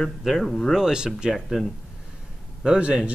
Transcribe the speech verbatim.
they're really subjecting those engines